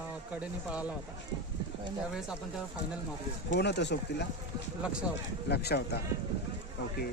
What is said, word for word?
कडेने पळाला होता, त्यावेळेस आपण त्यावर फायनल मारली. कोण होतं सोबतीला? लक्ष होता. लक्ष होता. ओके.